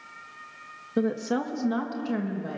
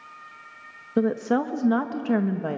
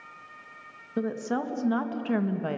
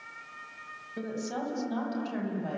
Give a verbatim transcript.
So that self is not determined by